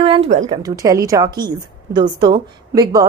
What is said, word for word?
and welcome to Teletalkies। दोस्तों, big boss